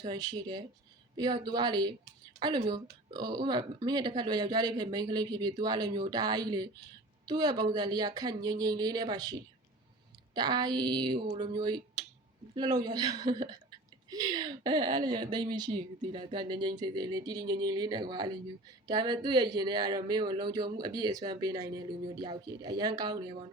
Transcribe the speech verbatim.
ထွန်းရှိတယ်ပြီးတော့ तू ကလေအဲ့လိုမျိုးဟိုဥမာမင်းရဲ့တစ်ဖက်လွယ်ယောက်ျားလေးဖြစ် main ကလေးဖြစ်ဖြစ် तू ကလည်းမျိုးတအားကြီးလေသူ့ရဲ့ပုံစံလေးကခက်ငြိမ်ငြိမ်လေးနဲ့ပါရှိတယ်တအားကြီးဟိုလိုမျိုးလှလှရအဲအဲ့လိုသိမရှိဘူးဒီလားသူကငြိမ်ငြိမ်စိတ်စိတ်လေးတီတီငြိမ်ငြိမ်လေးနဲ့ကွာအဲ့လိုမျိုးဒါပေမဲ့သူ့ရဲ့ရင်ထဲကတော့မင်းကိုလုံခြုံမှုအပြည့်အစွမ်းပေးနိုင်တဲ့လူမျိုးတယောက်ဖြစ်တယ်အရန်ကောင်းတယ်ပေါ့